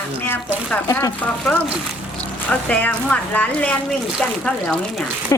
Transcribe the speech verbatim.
แม่ผมกับแม่ปอกลงเอาแต่หวดร้านแลนวิ่งกันเท่าเหลียวนี่เนี่ย